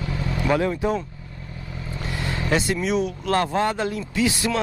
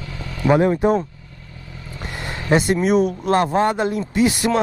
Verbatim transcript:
Valeu então? S mil lavada, limpíssima.